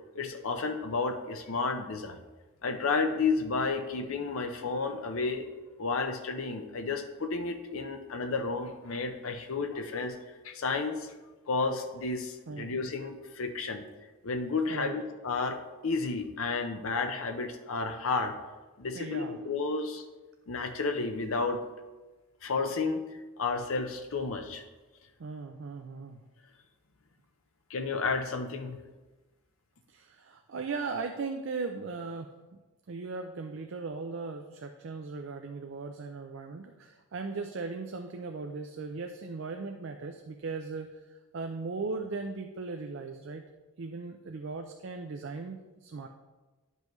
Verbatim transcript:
It's often about a smart design. I tried this by keeping my phone away while studying. I just putting it in another room made a huge difference. Science calls this Mm, reducing friction. When good mm. habits are easy and bad habits are hard, discipline Yeah. grows naturally without forcing ourselves too much. Mm, mm, mm. Can you add something? Uh, yeah, I think uh, uh, you have completed all the sections regarding rewards and environment. I'm just adding something about this. Uh, yes, environment matters because uh, uh, more than people realize, right? Even rewards can design smart.